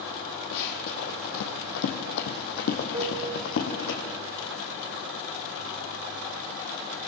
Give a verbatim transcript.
(no speech)